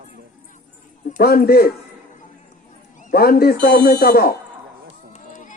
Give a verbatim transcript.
Bandit. Bandit Saunay Tabok.